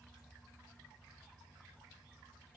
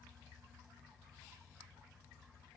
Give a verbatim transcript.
(no speech)